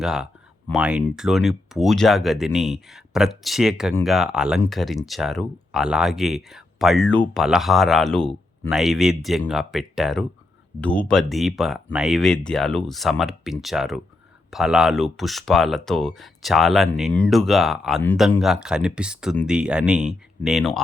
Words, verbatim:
గా మా ఇంట్లోని పూజా గదిని ప్రత్యేకంగా అలంకరించారు. అలాగే పళ్ళు పలహారాలు నైవేద్యంగా పెట్టారు. ధూప దీప నైవేద్యాలు సమర్పించారు. ఫలాలు పుష్పాలతో చాలా నిండుగా అందంగా కనిపిస్తుంది అని నేను